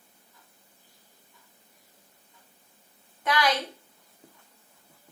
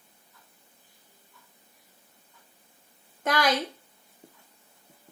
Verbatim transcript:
তাই